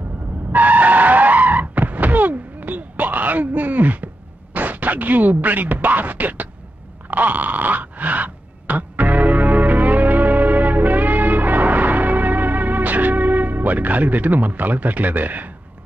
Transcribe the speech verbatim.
You bloody basket! Ah! Huh? వాడి కాలికి తట్టింది మన తలకు తట్టలేదే.